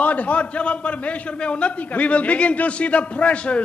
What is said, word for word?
और जब हम परमेश्वर में उन्नति करते हैं, we will begin to see the pressures